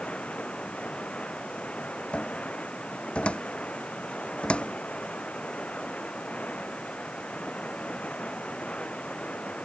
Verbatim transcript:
(no speech)